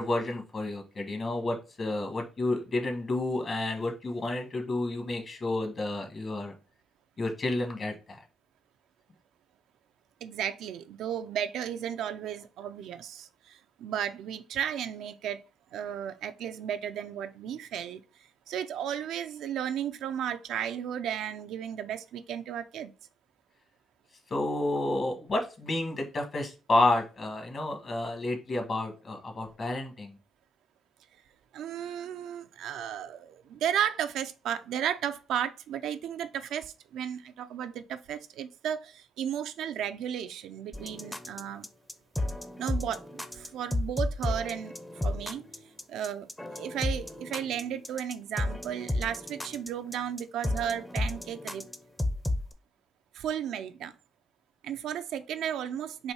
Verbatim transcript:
version for your kid. You know what's uh, what you didn't do and what you wanted to do. You make sure the your your children get that. Exactly, though better isn't always obvious, but we try and make it uh, at least better than what we felt. So it's always learning from our childhood and giving the best we can to our kids. So, what's being the toughest part, uh, you know, uh, lately about uh, about parenting? Um, uh, there are toughest part. There are tough parts, but I think the toughest, when I talk about the toughest, it's the emotional regulation between uh, no what for both her and for me. uh, if i if i lend it to an example, last week she broke down because her pancake ripped. Full meltdown, and for a second I almost